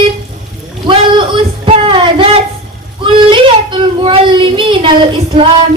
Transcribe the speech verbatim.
wal ustadzat kulliyatul muallimin al-islam